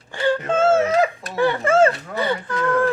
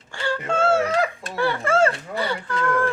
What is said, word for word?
What is wrong with you?